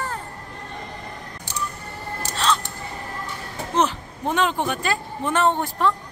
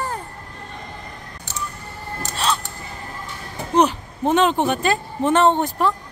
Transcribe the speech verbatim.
우와, 뭐 나올 것 같아? 뭐 나오고 싶어?